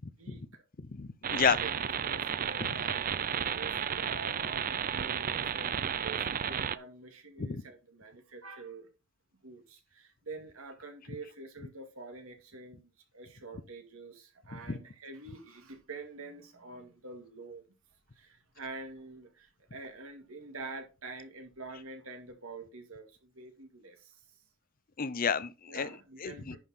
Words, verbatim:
Yeah. And machineries and manufacture goods. Then our country faces the foreign exchange uh, shortages and heavy dependence on the loans. And and in that time, employment and the poverty is also very less. Yeah. Uh, Yeah, you can.